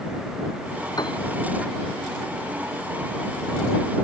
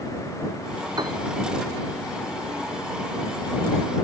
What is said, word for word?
(no speech)